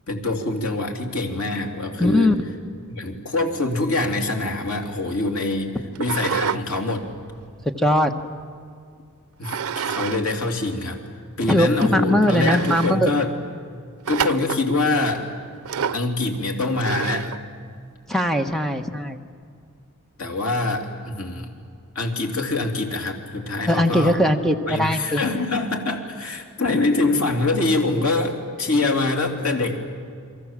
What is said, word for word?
เป็นตัวคุมจังหวะที่เก่งมากแล้วคืออืมเหมือนควบคุมทุกอย่างในสนามอะโอ้โหอยู่ในวิสัยทัศน์ของเขาหมดสุดยอดเขาเลยได้เข้าชิงครับปีถือว่านั้นโอ้โหมาเมอตร์เลยนะอนแรกทุกมาเมอร์คนก็ทุกคนก็คิดว่าอังกฤษเนี่ยต้องมาแล้วใช่ใช่ใช่แต่ว่าอืมอังกฤษก็คืออังกฤษนะครับสุดท้ายเอออังกฤเขาก็ษก็คืออังกฤษไปไม่ได้จริงไปไม่ถึงฝันสักทีผมก็เชียร์มาตั้งแต่เด็ก